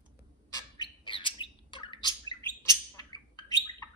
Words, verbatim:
(no speech)